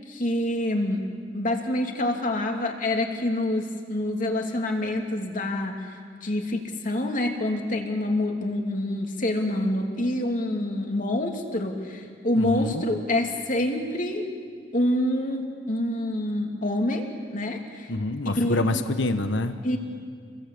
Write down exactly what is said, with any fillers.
que basicamente o que ela falava era que nos, nos relacionamentos da, de ficção, né, quando tem uma, um, um ser humano e um monstro, o uhum. monstro é sempre um, um homem, né? Uhum. Uma e, figura masculina, né? E,